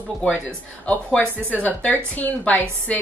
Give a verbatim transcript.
Gorgeous. Of course, this is a thirteen by six